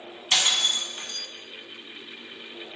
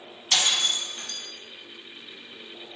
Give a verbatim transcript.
(no speech)